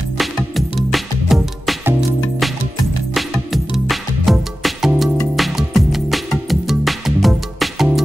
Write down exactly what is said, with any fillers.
(no speech)